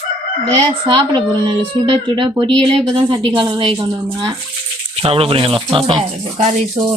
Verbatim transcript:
சாப்பிட போறேன். நல்ல சுட சுட பொரியலே இப்பதான் சட்டி கலவை கொண்டு வந்தேன். சாப்பிட போறீங்களா? கறி சோறு